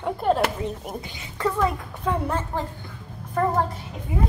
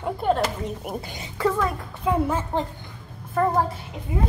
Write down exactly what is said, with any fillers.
I got everything. Cause like for met like for like if you're